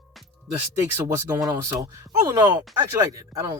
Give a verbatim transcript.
the stakes of what's going on. So all in all, I actually liked it. I don't